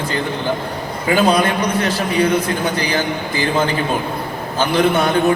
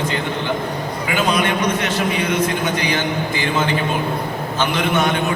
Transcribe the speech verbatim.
ചെയ്തിട്ടില്ല. പിന്നെ മാളയപ്പത്തിന് ശേഷം ഈ ഒരു സിനിമ ചെയ്യാൻ തീരുമാനിക്കുമ്പോൾ അന്നൊരു നാല് കോടി